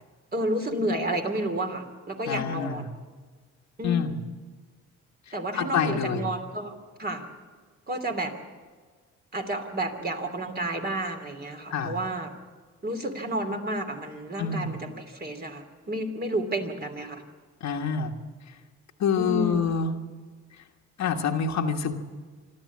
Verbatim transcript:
เออ รู้สึกเหนื่อยอะไรก็ไม่รู้อะค่ะ แล้วก็ออยากนอน า อืม อืม แต่ว่าเขถ้้าานอกเหนือจากนอเลย นก็ ค่ะ ก็จะแบบ อาจจะแบบอยากออกกำลังกายบ้าง อะไรอย่างเงี้ยค่ะ คเ่พราะว่าะ รู้สึกถ้านอนมาก ๆ อะมัน รอ่ืางกายมันจะม ไม่เฟรชอะค่ะ ไม่ ไม่รู้เป็นเหมือนกันไหมคะ? อา คือือ ม อาจจะมีความเป็นซึม